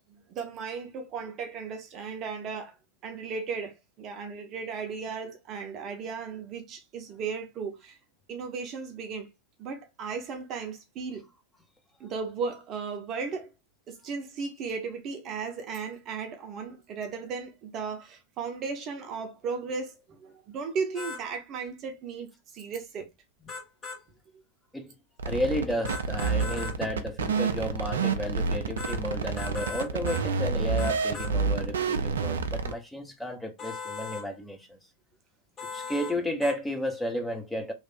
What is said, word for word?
the mind to contact, understand, and uh, and related, yeah, and related ideas and idea, and which is where to innovations begin. But I sometimes feel the wo- uh, world still see creativity as an add-on rather than the foundation of progress. Don't you think that mindset needs serious shift? It really does. The irony is that the future job market value creativity more than ever. Automations and A I are taking over repetitive work, but machines can't replace human imaginations. It's creativity that keeps us relevant yet